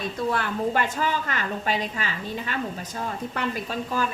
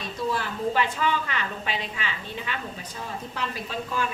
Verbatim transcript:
ตัวหมูบาช่อค่ะลงไปเลยค่ะนี่นะคะหมูบาช่อที่ปั้นเป็นก้อนๆ